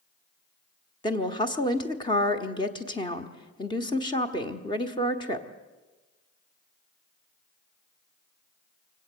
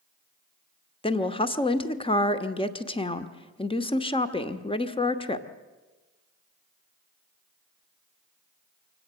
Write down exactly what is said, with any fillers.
Then we'll hustle into the car and get to town and do some shopping, ready for our trip.